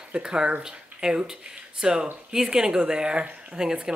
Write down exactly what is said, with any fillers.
the carved out. So he's gonna go there. I think it's gonna